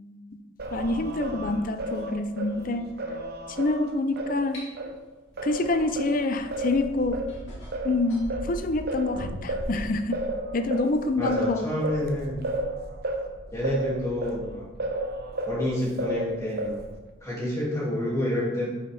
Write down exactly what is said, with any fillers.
많이 힘들고 마음도 아프고 그랬었는데 지나고 보니까 그 시간이 제일 재밌고 음, 소중했던 것 같다. 애들 너무 금방 커. 처음에는 얘네들도 어린이집 보낼 때 가기 싫다고 울고 이럴 때